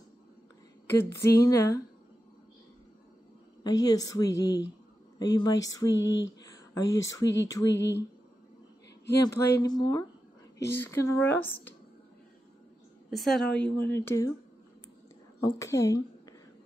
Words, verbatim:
Good Zena. Are you a sweetie? Are you my sweetie? Are you a sweetie tweetie? You gonna play anymore? You just gonna rest? Is that all you want to do? Okay.